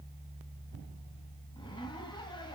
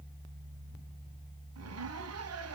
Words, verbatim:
(no speech)